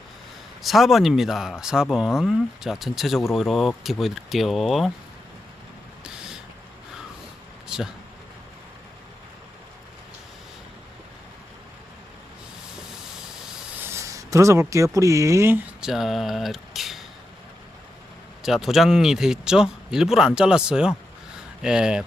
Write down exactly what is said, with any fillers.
사 번입니다. 사 번. 자, 전체적으로 이렇게 보여드릴게요. 자, 들어서 볼게요. 뿌리. 자, 이렇게. 자, 도장이 돼 있죠? 일부러 안 잘랐어요. 예,